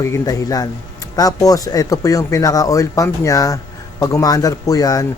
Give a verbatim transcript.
magiging dahilan. Tapos ito po yung pinaka oil pump niya. Pag umaandar po yan,